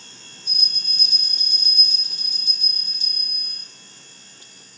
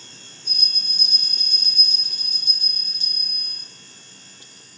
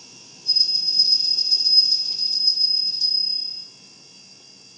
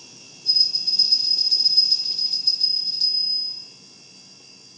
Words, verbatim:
(no speech)